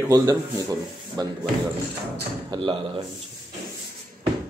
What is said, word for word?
खोल दम, ये खोलो, बंद बंद कर, हल्ला आ रहा है।